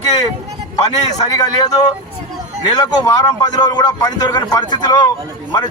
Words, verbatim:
పని సరిగా లేదు, నెలకు వారం పది రోజులు కూడా పని దొరకని పరిస్థితిలో మరి